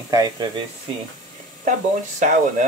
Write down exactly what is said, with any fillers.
Cair pra ver se tá bom de sal ou não.